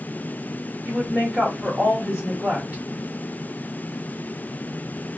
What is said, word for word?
He would make up for all his neglect.